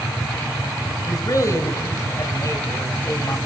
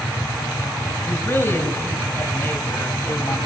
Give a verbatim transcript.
He's really an amazing.